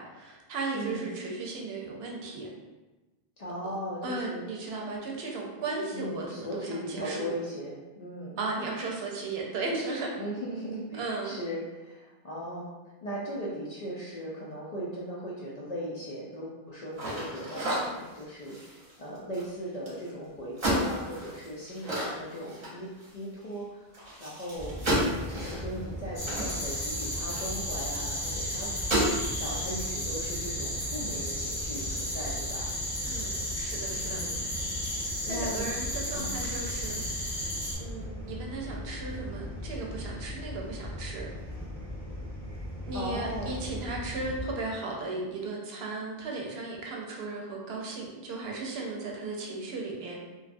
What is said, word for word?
它一直是持续性的有问题。哦，就嗯，是你知道吧，就这种关系我嗯，怎么都想索取比较多结束。一些，嗯。啊，你要说索取也对。嗯，嗯。是。哦，那这个的确是可能会真的会觉得累一些，如果说你有得到就是，呃，类似的这种回馈啊，或者是心理上的这种依依托，然后其中一再不断地给予他关怀啊，然后给他指导，他一直都是这种负面的情绪存在，对吧？嗯，是的是的。嗯，他整个人的状态就是，嗯，你问他想吃什么，这个不想吃，那个不想吃。你你哦。请他吃特别好的一顿餐，他脸上也看不出任何高兴，就还是陷入在他的情绪里面。